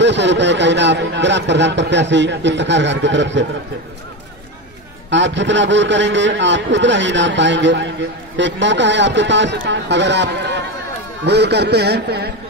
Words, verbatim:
दो सौ रुपए का इनाम ग्राम प्रधान प्रत्याशी इफ्तिखार की तरफ से। आप जितना वोट करेंगे आप उतना ही इनाम पाएंगे। एक मौका है आपके पास, अगर आप वोट करते हैं